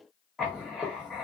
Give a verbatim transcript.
(no speech)